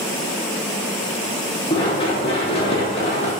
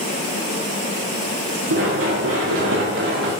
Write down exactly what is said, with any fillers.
(no speech)